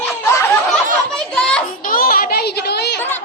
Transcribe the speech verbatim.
Oh my gosh! Duh, ada hiji deui.